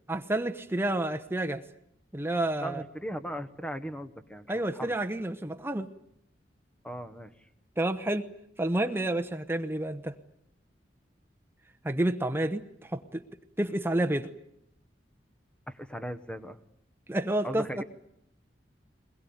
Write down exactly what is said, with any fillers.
احسن لك اشتريها اشتريها جاهزه، اللي لا هو. اشتريها بقى، اشتريها عجينه قصدك يعني، مش ايوه اشتريها هتطحنها. عجينه مش مطعمه. اه ماشي. تمام حلو. فالمهم ايه يا باشا، هتعمل ايه بقى انت؟ هتجيب الطعميه دي تحط تفقس عليها بيضه. افقس عليها ازاي بقى؟ لا هو قصدك القصه.